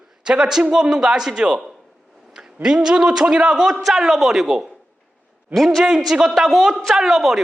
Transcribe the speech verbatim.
제가 친구 없는 거 아시죠? 민주노총이라고 잘라버리고 문재인 찍었다고 잘라버리고